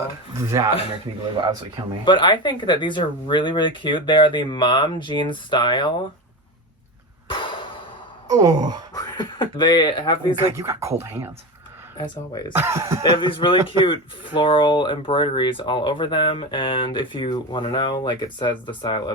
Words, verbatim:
That American Eagle will absolutely kill me. But I think that these are really, really cute. They are the mom jeans style. Oh. They have these oh, God, like... you got cold hands. As always. They have these really cute floral embroideries all over them. And if you want to know, like it says the style of